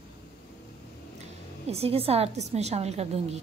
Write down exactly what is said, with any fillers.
इसी के साथ इसमें शामिल कर दूंगी